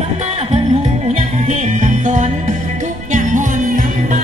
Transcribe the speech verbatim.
มาเพิ่นหูยังเทศคำสอนทุกอย่างหอนน้ำ